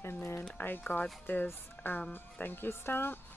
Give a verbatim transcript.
And then I got this um, thank you stamp